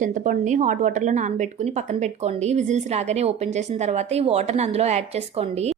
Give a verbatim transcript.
చింతపండుని హాట్ వాటర్లో నానబెట్టుకుని పక్కన పెట్టుకోండి. విజిల్స్ రాగానే ఓపెన్ చేసిన తర్వాత ఈ వాటర్ని అందులో యాడ్ చేసుకోండి.